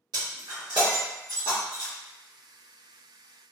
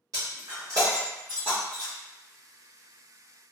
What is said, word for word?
(no speech)